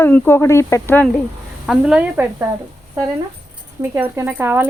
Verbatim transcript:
ఇంకొకటి పెట్టరండి, అందులోనే పెడతారు. సరేనా? మీకు ఎవరికైనా కావాలి